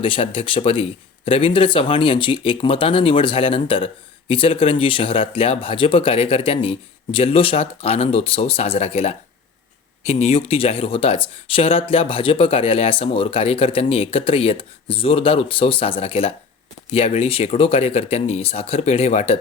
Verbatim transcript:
प्रदेशाध्यक्षपदी रवींद्र चव्हाण यांची एकमतानं निवड झाल्यानंतर इचलकरंजी शहरातल्या भाजप कार्यकर्त्यांनी जल्लोषात आनंदोत्सव साजरा केला। ही नियुक्ती जाहीर होताच शहरातल्या भाजप कार्यालयासमोर कार्यकर्त्यांनी एकत्र येत जोरदार उत्सव साजरा केला। यावेळी शेकडो कार्यकर्त्यांनी साखर पेढे वाटत